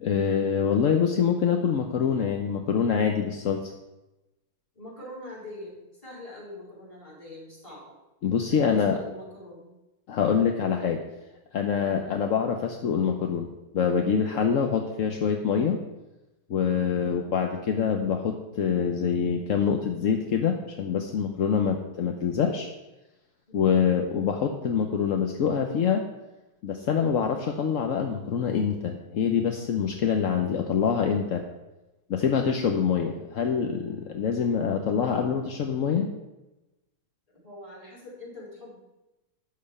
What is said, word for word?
آآ والله بُصّي، ممكن آكل مكرونة يعني، مكرونة عادي بالصلصة. مكرونة عادية، سهلة أوي المكرونة العادية مش صعبة. بُصّي، أنا أسلُق المكرونة. هاقول لِك على حاجة، أنا أنا باعرف أسلُق المكرونة، ب باجيب الحلة وأحُط فيها شوية مَيّة و وبعد كده باحُط زي كام نقطة زيت كده عشان بس المكرونة ما ت ما تلزقش، و إمم. وباحُط المكرونة باسلُقها فيها، بس أنا ما باعرفش أطلّع بقى المكرونة إمتى، هي دي بس المشكلة اللي عندي، أطلّعها إمتى؟ باسيبها تشرب المَيّة، هل لازم أطلّعها قبل ما تشرب المَيّة؟ هو على حسب أنت بتحب